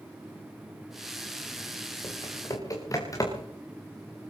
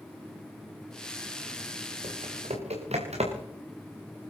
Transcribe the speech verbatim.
(no speech)